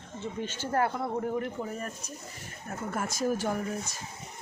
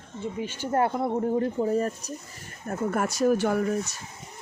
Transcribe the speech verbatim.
যে বৃষ্টি তো এখনও গুড়ি গুড়ি পড়ে যাচ্ছে, দেখো গাছেও জল রয়েছে।